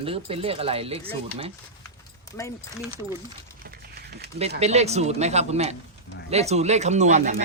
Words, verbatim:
หรือเป็นเลขอะไรเลขสูตรไหมไม่มีศูนย์เป็นเป็นเลขสูตรไหมครับคุณแม่เลขสูตรเลขคำนวณ